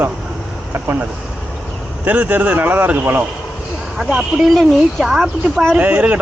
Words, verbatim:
Cut பண்ணது தெரியுது தெரியுது நல்லா தான் இருக்குது பழம். அது அப்படி இல்லை, நீ சாப்பிட்டு பாரு. இருக்கட்டும்.